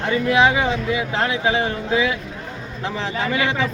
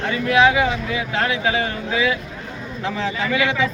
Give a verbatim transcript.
அருமையாக வந்து தானை தலைவர் வந்து நம்ம தமிழகத்தை